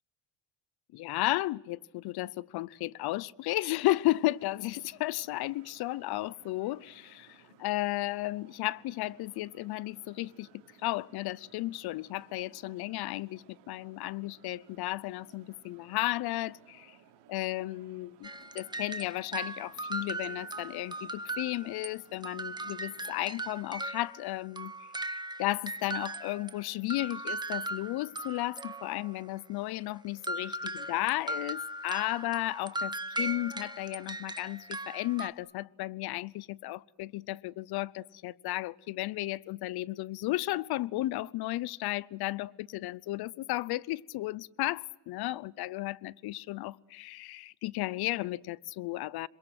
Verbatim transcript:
Ja, jetzt, wo du das so konkret aussprichst, das ist wahrscheinlich schon auch so. Ähm, ich habe mich halt bis jetzt immer nicht so richtig getraut, ne? Das stimmt schon. Ich habe da jetzt schon länger eigentlich mit meinem Angestellten-Dasein auch so 'n bisschen gehadert. Ähm, das kennen ja wahrscheinlich auch viele, wenn das dann irgendwie bequem ist, wenn man 'n gewisses Einkommen auch hat, ähm, dass es dann auch irgendwo schwierig ist, das loszulassen, vor allem, wenn das Neue noch nicht so richtig da ist. Aber auch das Kind hat da ja noch mal ganz viel verändert. Das hat bei mir eigentlich jetzt auch wirklich dafür gesorgt, dass ich jetzt sage: „Okay, wenn wir jetzt unser Leben sowieso schon von Grund auf neu gestalten, dann doch bitte dann so, dass es auch wirklich zu uns passt“, ne? Und da gehört natürlich schon auch die Karriere mit dazu, aber